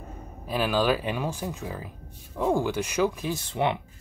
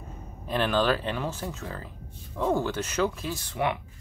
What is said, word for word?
And another animal sanctuary. Oh, with a showcase swamp.